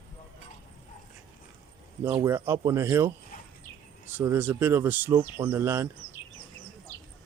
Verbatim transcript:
Now we're up on a hill, so there's a bit of a slope on the land.